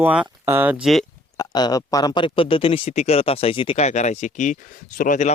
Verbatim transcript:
किंवा जे पारंपरिक पद्धतीने शेती करत असायची ती काय करायची की सुरुवातीला